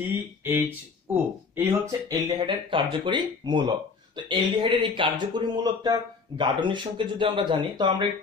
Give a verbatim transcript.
C H O এই হচ্ছে অ্যালডিহাইডের কার্যকরী মূলক। তো অ্যালডিহাইডের এই কার্যকরী মূলকটার গাঠনিক সংকেত যদি আমরা জানি, তো আমরা